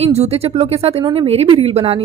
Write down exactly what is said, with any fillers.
इन जूते चप्पलों के साथ इन्होंने मेरी भी रील बनानी